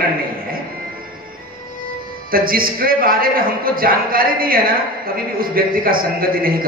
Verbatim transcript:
नहीं है, तो जिसके बारे में हमको जानकारी नहीं है ना, कभी भी उस व्यक्ति का संगति नहीं कर